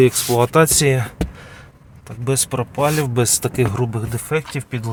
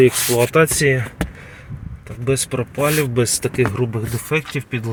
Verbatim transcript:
експлуатації, так, без пропалів, без таких грубих дефектів.